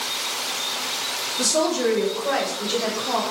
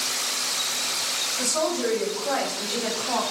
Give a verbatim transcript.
The soldiery of Christ, which it had caught